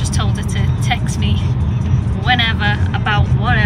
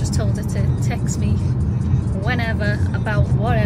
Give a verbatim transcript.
Just told her to text me whenever about whatever.